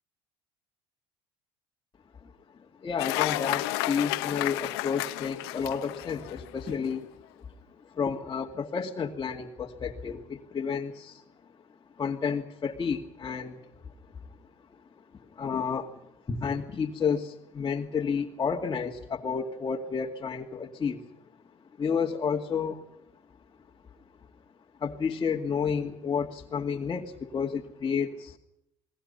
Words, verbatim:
Yeah, I think that seasonal approach makes a lot of sense, especially from a professional planning perspective. It prevents content fatigue and uh, and keeps us mentally organized about what we are trying to achieve. Viewers also appreciate knowing what's coming next because it creates